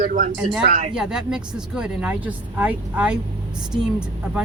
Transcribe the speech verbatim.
Good one to and that, try. Yeah, that mix is good, and I just I I steamed a bunch